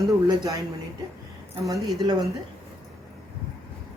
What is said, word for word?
வந்து உள்ளே ஜாயின் பண்ணிவிட்டு நம்ம வந்து இதில் வந்து